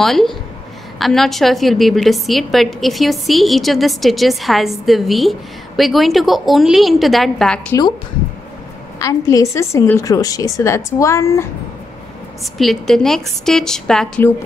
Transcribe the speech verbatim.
I'm not sure if you'll be able to see it, but if you see, each of the stitches has the V. We're going to go only into that back loop and place a single crochet. So that's one, split the next stitch, back loop